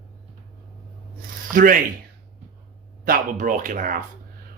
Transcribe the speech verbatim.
Three. That were broken half.